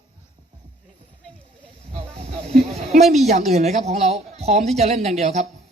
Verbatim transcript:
ไม่มีอย่างอื่นเลยครับของเราพร้อมที่จะเล่นอย่างเดียวครับ